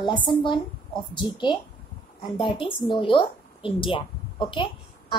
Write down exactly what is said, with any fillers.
lesson one of G K, and that is Know Your India. Okay.